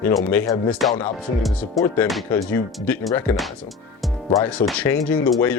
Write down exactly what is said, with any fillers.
you know, may have missed out on the opportunity to support them because you didn't recognize them, right? So changing the way you're